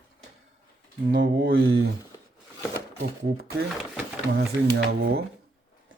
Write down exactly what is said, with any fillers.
нової покупки в магазині Алло.